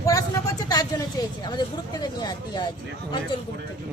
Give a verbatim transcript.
পড়াশোনা করছে তার জন্য চেয়েছে, আমাদের গ্রুপ থেকে নিয়ে দেওয়া আছে, অঞ্চল গ্রুপ থেকে।